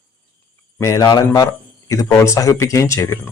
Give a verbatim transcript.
മേലാളന്മാർ ഇത് പ്രോത്സാഹിപ്പിക്കുകയും ചെയ്തിരുന്നു.